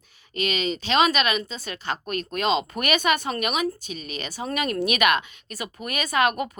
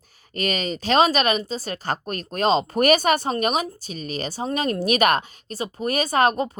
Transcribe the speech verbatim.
예, 대환자라는 뜻을 갖고 있고요. 보혜사 성령은 진리의 성령입니다. 그래서 보혜사하고